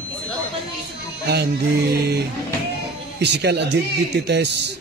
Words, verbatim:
and the physical agility test